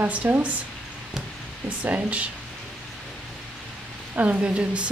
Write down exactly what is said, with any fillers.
pastels, the sage, and I'm going to do the